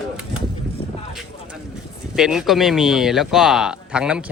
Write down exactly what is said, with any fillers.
เต็นท์ก็ไม่มีแล้วก็ถังน้ำแข็ง